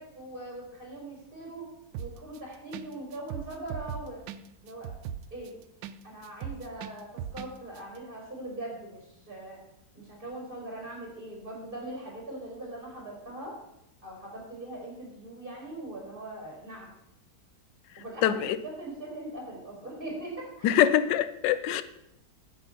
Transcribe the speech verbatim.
وتخليهم يستووا ويدخلوا تحتيه ونكون شجره و... لو ايه انا عايزه تاسكات اعملها شغل بجد، مش مش هكون شجره. انا اعمل ايه؟ برضه ده من الحاجات الغريبه اللي انا حضرتها او حضرت ليها انترفيو يعني، واللي هو نعم. وفي طب الاخر اكتشفت ان الشركه دي اتقفلت اصلا